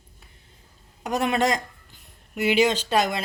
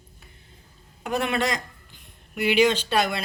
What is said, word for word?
അപ്പോൾ നമ്മുടെ വീഡിയോ ഇഷ്ടമാവുകയാണെങ്കിൽ